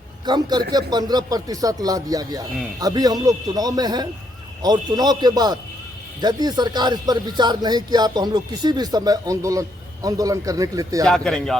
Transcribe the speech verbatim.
कम करके पंद्रह प्रतिशत ला दिया गया। अभी हम लोग चुनाव में हैं और चुनाव के बाद यदि सरकार इस पर विचार नहीं किया तो हम लोग किसी भी समय आंदोलन आंदोलन करने के लिए तैयार। क्या करेंगे